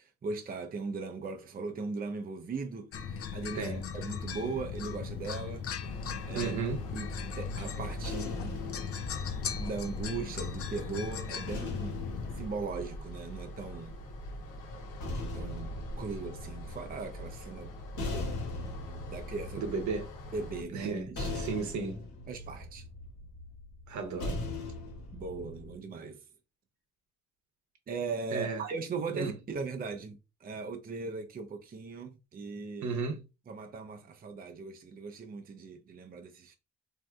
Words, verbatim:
gostar. Tem um drama, agora que você falou, tem um drama envolvido, a dinâmica é muito boa, ele gosta dela. É, uhum. A parte da angústia, do terror, é bem simbológico, né? Não é tão, tão cru assim. Fora aquela cena da criança do, do bebê. bebê né? Sim, sim. Faz parte. Adoro. Boa, bom demais. É, é. Eu acho que eu vou até assistir, na verdade, é, o trailer aqui um pouquinho e uhum. pra matar uma, a saudade. Eu gostei, eu gostei muito de, de lembrar desses